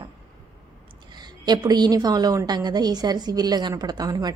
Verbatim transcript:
ఎప్పుడు యూనిఫామ్లో ఉంటాం కదా, ఈసారి సివిల్లో కనపడతాం అనమాట.